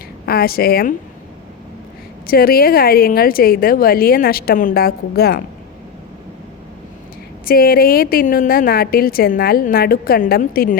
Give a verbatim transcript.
ആശയം: ചെറിയ കാര്യങ്ങൾ ചെയ്ത് വലിയ നഷ്ടമുണ്ടാക്കുക. ചേരയെ തിന്നുന്ന നാട്ടിൽ ചെന്നാൽ നടുക്കണ്ടം തിന്നാം.